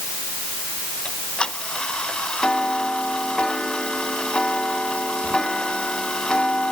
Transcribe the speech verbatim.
(no speech)